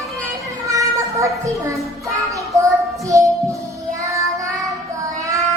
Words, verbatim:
꽃이면